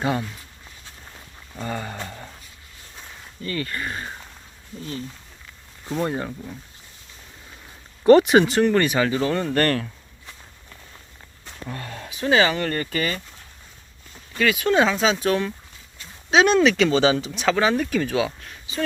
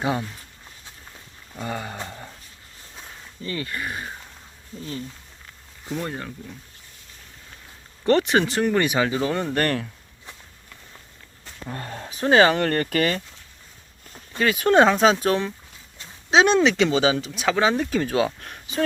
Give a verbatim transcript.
Там. 아, 이, 이 구멍이잖아, 구멍. 꽃은 충분히 잘 들어오는데, 아, 순회양을 이렇게, 그리고 순은 항상 좀 뜨는 느낌보다는 좀 차분한 느낌이 좋아.